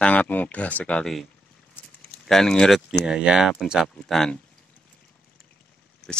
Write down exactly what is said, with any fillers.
sangat mudah sekali dan ngirit biaya pencabutan.